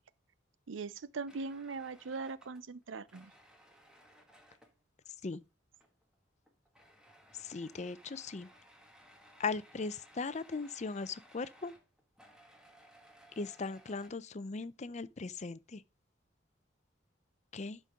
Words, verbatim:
Y eso también me va a ayudar a concentrarme. Sí, sí, de hecho sí. Al prestar atención a su cuerpo, está anclando su mente en el presente. ¿Ok?